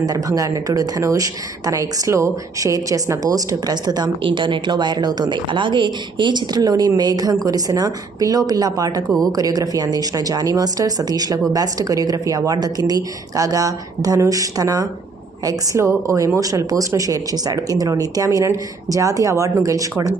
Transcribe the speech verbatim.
సందర్భంగా నటుడు ధనుష్ తన ఎక్స్లో షేర్ చేసిన పోస్ట్ ప్రస్తుతం ఇంటర్నెట్లో వైరల్ అవుతుంది. అలాగే ఈ చిత్రంలోని మేఘం కురిసిన పిల్లో పిల్ల పాటకు కొరియోగ్రఫీ అందించిన Johnny master సతీష్లకు best choreography award దక్కింది. కాగా ధనుష్ తన ఎక్స్లో ఓ ఎమోషనల్ పోస్ట్ను షేర్ చేశాడు. ఇందులో నిత్యా మీనన్ జాతీయ అవార్డును గెలుచుకోవడం